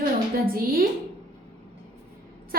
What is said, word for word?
여기까지.